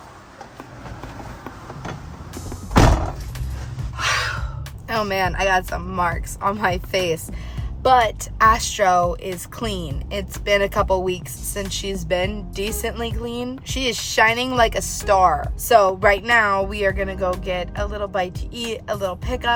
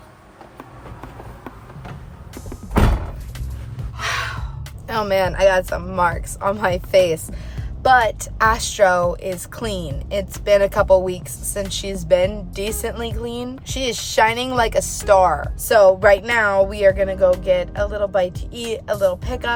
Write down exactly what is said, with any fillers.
Oh man, I got some marks on my face. But Astro is clean. It's been a couple weeks since she's been decently clean. She is shining like a star. So right now we are gonna go get a little bite to eat, a little pickup.